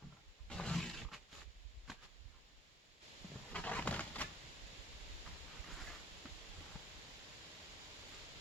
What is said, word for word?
(no speech)